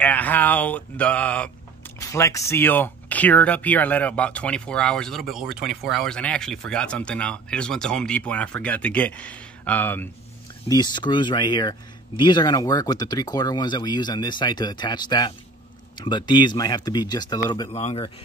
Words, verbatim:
at how the Flex Seal cured up here. I let it about twenty-four hours, a little bit over twenty-four hours, and I actually forgot something now. I just went to Home Depot and I forgot to get um, these screws right here. These are gonna work with the three quarter ones that we use on this side to attach that, but these might have to be just a little bit longer.